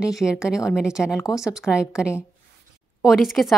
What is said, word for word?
Share करें और मेरे चैनल को सब्सक्राइब करें। और इसके साथ